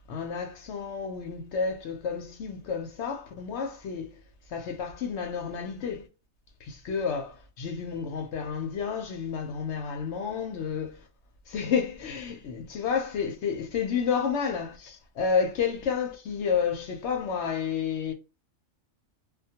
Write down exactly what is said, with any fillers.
un accent ou une tête comme ci ou comme ça, pour moi, c'est, ça fait partie de ma normalité. Puisque euh, j'ai vu mon grand-père indien, j'ai vu ma grand-mère allemande. euh, c'est, tu vois, c'est, c'est, c'est du normal. Euh, quelqu'un qui, euh, je sais pas moi, est